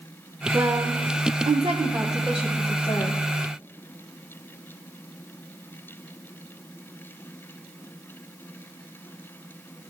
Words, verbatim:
Well, on second thought, the bishop is a third.